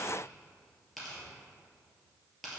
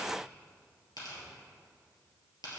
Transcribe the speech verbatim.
(no speech)